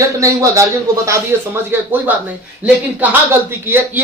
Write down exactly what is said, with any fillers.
नहीं हुआ, गार्जियन को बता दिए, समझ गए, कोई बात नहीं, लेकिन कहां गलती की है